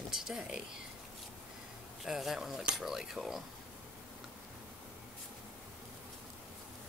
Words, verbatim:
today. Uh, that one looks really cool.